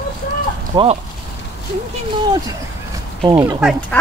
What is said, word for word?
What? Thinking Maud. Oh,